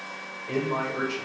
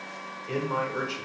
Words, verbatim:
In my urchin